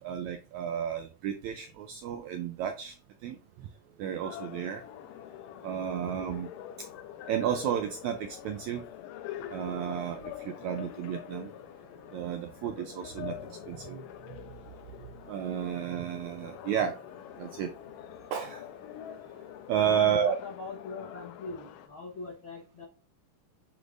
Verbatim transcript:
uh, like uh, British also and Dutch. I think they're also there. Um, and also, it's not expensive uh, if you travel to Vietnam. Uh, the food is also not expensive. Uh, yeah, that's it. Uh, What about your country? How to attract the